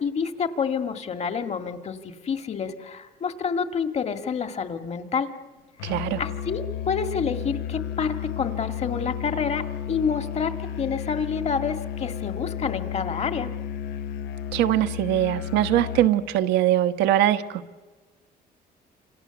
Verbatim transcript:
y diste apoyo emocional en momentos difíciles, mostrando tu interés en la salud mental. Claro. Así puedes elegir qué parte contar según la carrera y mostrar que tienes habilidades que se buscan en cada área. Qué buenas ideas. Me ayudaste mucho el día de hoy. Te lo agradezco.